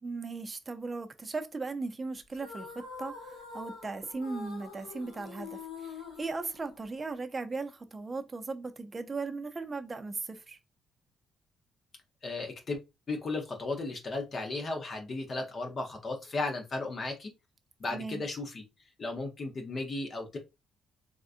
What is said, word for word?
ماشي، طب ولو اكتشفت بقى إن في مشكلة في الخطة أو التقسيم التقسيم بتاع الهدف، إيه أسرع طريقة أراجع بيها الخطوات وأضبط الجدول من غير ما أبدأ من الصفر؟ آآ اكتبي كل الخطوات اللي اشتغلتِ عليها وحددي ثلاث أو أربع خطوات فعلًا فرقوا معاكِ، بعد كده تمام. شوفي لو ممكن تدمجي أو